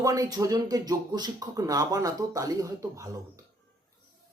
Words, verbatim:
ভগবান এই ছজনকে যোগ্য শিক্ষক না বানাতো তাহলেই হয়তো ভালো হতো।